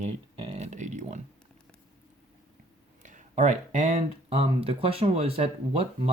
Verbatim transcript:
eight and eighty-one. All right, and um, the question was, at what